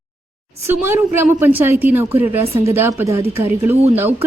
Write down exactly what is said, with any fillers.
ಸುಮಾರು ಗ್ರಾಮ ಪಂಚಾಯಿತಿ ನೌಕರರ ಸಂಘದ ಪದಾಧಿಕಾರಿಗಳು ನೌಕರ